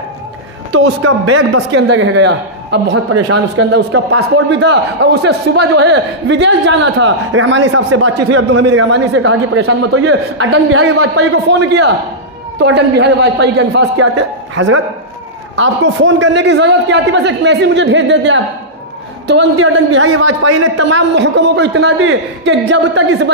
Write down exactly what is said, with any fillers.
तो उसका बैग बस के अंदर रह गया। अब बहुत परेशान, उसके अंदर उसका पासपोर्ट भी था और उसे सुबह जो है विदेश जाना था। रहमानी साहब से बातचीत हुई, अब्दुल हमीद रहमानी से कहा कि परेशान मत होइए। अटल बिहारी वाजपेयी को फ़ोन किया तो अटल बिहारी वाजपेयी के अल्फाज क्या थे, हज़रत आपको फ़ोन करने की ज़रूरत क्या थी, बस एक मैसेज मुझे भेज देते आप। तुरंत ही अटल बिहारी वाजपेयी ने तमाम महकमों को इत्तला दी कि जब तक इस